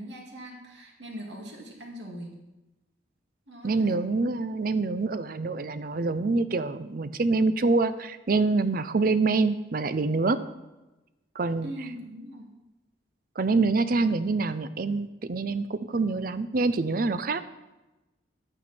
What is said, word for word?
Nha Trang, nem nướng ấu triệu chị ăn rồi. Ngon Nem mà. nướng ờ, nem nướng ở Hà Nội là nó giống như kiểu một chiếc nem chua nhưng mà không lên men mà lại để nướng. Ừ, Còn đúng rồi. còn nem nướng Nha Trang thì như nào nhỉ? Em tự nhiên em cũng không nhớ lắm, nhưng em chỉ nhớ là nó khác.